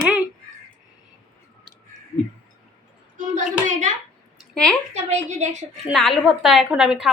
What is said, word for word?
হ্যাঁ হ্যাঁ না আলু ভর্তা এখন আমি খাবো।